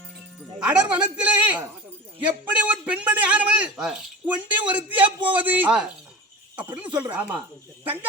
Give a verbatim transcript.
அடர் வனத்திலே எப்படி ஒரு பெண்மணி ஆனவள் ஒண்டி ஒருத்தியா போவது அப்படின்னு சொல்றேன். தங்க